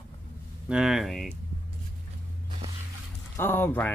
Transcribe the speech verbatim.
Alright. Alright.